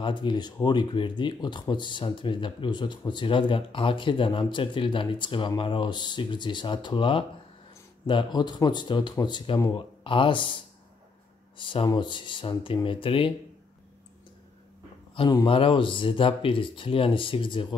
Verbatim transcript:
ადგილის ორი გვერდი ოთხმოცი სანტიმეტრი და პლუს ოთხმოცი, რადგან აქედან ამ წერტილიდან იწყება მარაოს სიგრძის ათვლა და ოთხმოცი და ოთხმოცი გამოვა ას სამოცი სანტიმეტრი. ანუ მარაოს ზედაპირის მთლიანი სიგრძე